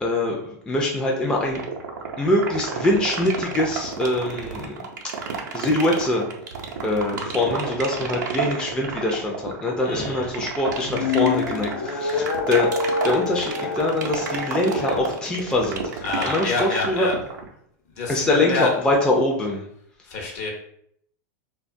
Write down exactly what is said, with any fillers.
äh, möchten halt immer ein möglichst windschnittiges ähm, Silhouette äh, formen, sodass man halt wenig Windwiderstand hat. Ne? Dann ist man halt so sportlich nach vorne geneigt. Der, der Unterschied liegt daran, dass die Lenker auch tiefer sind. Ah, Wenn man ja, ja, ja. ist der Lenker der, weiter oben. Verstehe.